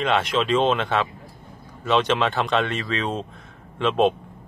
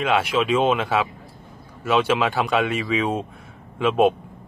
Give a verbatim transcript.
Mirage Audio นะครับเราจะมาทำการรีวิวระบบ